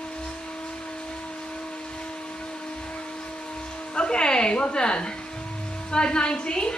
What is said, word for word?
Okay, well done. Slide nineteen.